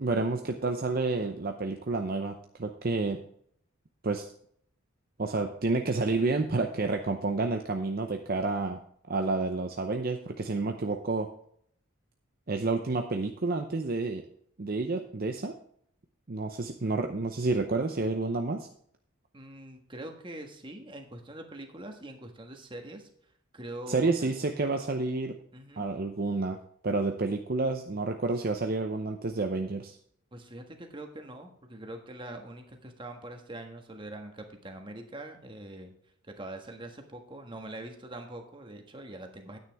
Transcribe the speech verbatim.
Veremos qué tal sale la película nueva. Creo que, pues, o sea, tiene que salir bien para que recompongan el camino de cara a la de los Avengers, porque si no me equivoco, es la última película antes de, de ella, de esa. No sé si, no, re- no sé si recuerdas si hay alguna más. Mm, creo que sí, en cuestión de películas y en cuestión de series, creo Series sí que... sé que va a salir Ujú. alguna, pero de películas no recuerdo si va a salir alguna antes de Avengers. Pues fíjate que creo que no, porque creo que las únicas que estaban para este año solo eran el Capitán América, eh, que acaba de salir hace poco. No me la he visto tampoco, de hecho, ya la tengo ahí.